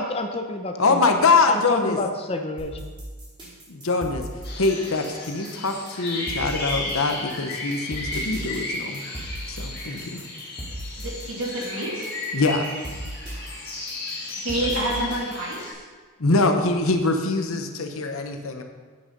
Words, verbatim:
I'm talking about. Oh my God, Jonas! About segregation. Jonas, hey Dex, can you talk to Chad about that because he seems to be delusional. So thank you. He just agrees? Yeah. He has another advice? No, he he refuses to hear anything